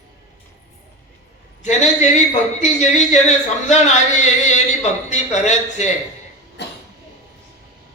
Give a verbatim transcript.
જેને જેવી ભક્તિ જેવી જેને સમજણ આવી એવી એની ભક્તિ કરે જ છે.